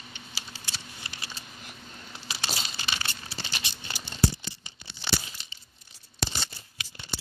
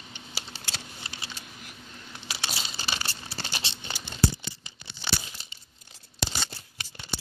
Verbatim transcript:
(no speech)